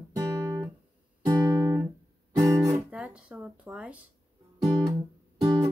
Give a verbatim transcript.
That, so twice.